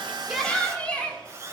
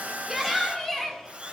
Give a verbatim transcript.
(no speech)